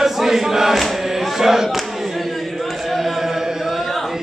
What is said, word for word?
Sina Shabir